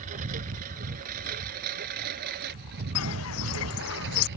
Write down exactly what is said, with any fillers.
(no speech)